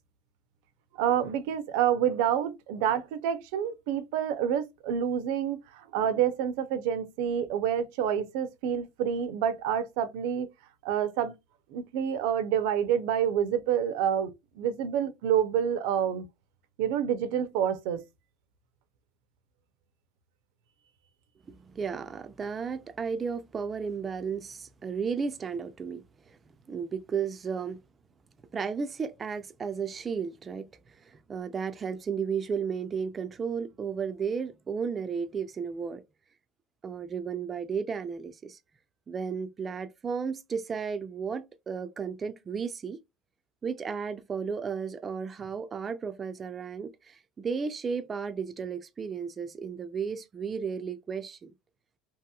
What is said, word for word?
Uh, because uh, without that protection, people risk losing uh, their sense of agency, where choices feel free but are subtly, uh, subtly uh, divided by visible, uh, visible global, um, you know, digital forces. Yeah, that idea of power imbalance really stand out to me because um, privacy acts as a shield, right? Uh, that helps individual maintain control over their own narratives in a world uh, driven by data analysis. When platforms decide what uh, content we see, which ad follow us, or how our profiles are ranked, they shape our digital experiences in the ways we rarely question.